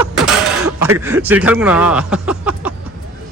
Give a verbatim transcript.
아, 이렇게 하는구나.